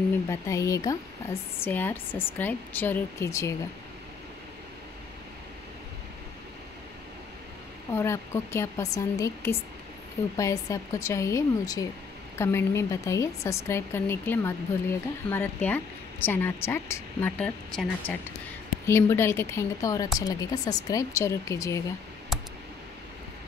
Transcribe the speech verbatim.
में बताइएगा और शेयर सब्सक्राइब ज़रूर कीजिएगा। और आपको क्या पसंद है, किस उपाय से आपको चाहिए, मुझे कमेंट में बताइए। सब्सक्राइब करने के लिए मत भूलिएगा। हमारा तैयार चना चाट, मटर चना चाट, नींबू डाल के खाएंगे तो और अच्छा लगेगा। सब्सक्राइब ज़रूर कीजिएगा।